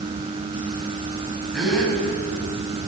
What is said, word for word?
(no speech)